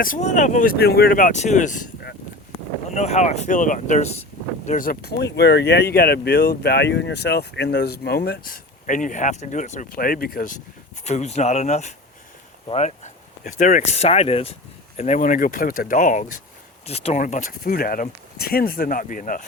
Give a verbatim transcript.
That's one I've always been weird about too. Is I don't know how I feel about it. There's there's a point where yeah, you got to build value in yourself in those moments, and you have to do it through play because food's not enough, right? If they're excited and they want to go play with the dogs, just throwing a bunch of food at them tends to not be enough.